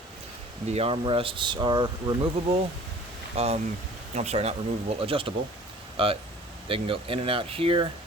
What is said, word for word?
The armrests are removable. Um, I'm sorry, not removable, adjustable. Uh, they can go in and out here.